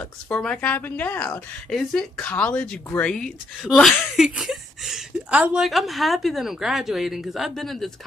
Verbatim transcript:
bucks for my cap and gown. Isn't college great? Like, I'm like, I'm happy that I'm graduating because I've been in this